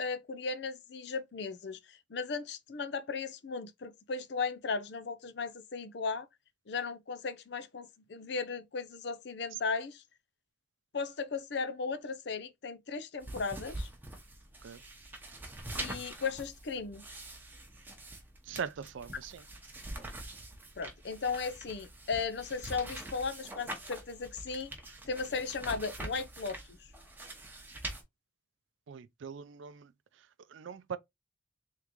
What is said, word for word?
uh, coreanas e japonesas. Mas antes de te mandar para esse mundo, porque depois de lá entrares não voltas mais a sair de lá, já não consegues mais cons- ver coisas ocidentais, posso-te aconselhar uma outra série que tem três temporadas. Ok. E gostas de crime? De certa forma, sim. Pronto, então é assim, uh, não sei se já ouviste falar, mas quase de certeza que sim. Tem uma série chamada White Lotus. Ui, pelo nome... Não me parece